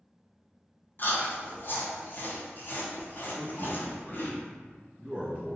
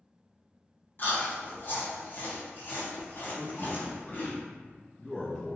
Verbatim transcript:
Which one? You are poor.